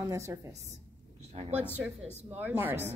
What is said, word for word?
on the surface. Just hanging what out. Surface? Mars? Mars.